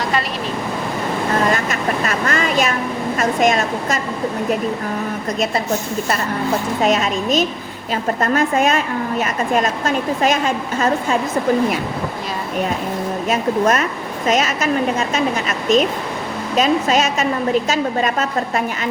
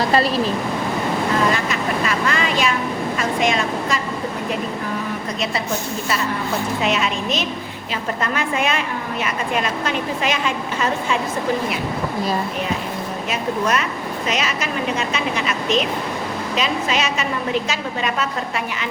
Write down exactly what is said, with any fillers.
kali ini? Uh, langkah pertama yang harus saya lakukan untuk menjadi uh, kegiatan coaching kita uh, coaching saya hari ini, yang pertama saya uh, yang akan saya lakukan itu saya had- harus hadir sepenuhnya. Ya. Ya. Uh, yang kedua, saya akan mendengarkan dengan aktif dan saya akan memberikan beberapa pertanyaan